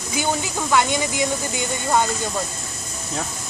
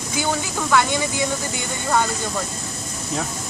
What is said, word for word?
The only companion at the end of the day that you have is your body. Yeah.